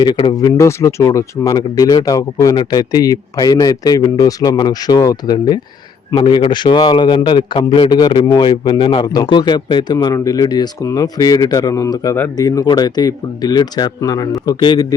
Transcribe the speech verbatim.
మీరు ఇక్కడ విండోస్ లో చూడొచ్చు, మనకు డిలీట్ అవ్వకపోయినట్టయితే ఈ పైన అయితే విండోస్ లో మనకు షో అవుతుందండి. మనకి ఇక్కడ షో అవ్వలేదంటే అది కంప్లీట్ గా రిమూవ్ అయిపోయింది అని అర్థం. ఇంకొక యాప్ అయితే మనం డిలీట్ చేసుకుందాం, ఫ్రీ ఎడిటర్ అని ఉంది కదా, దీన్ని కూడా అయితే ఇప్పుడు డిలీట్ చేస్తున్నానండి. ఓకే, ఇది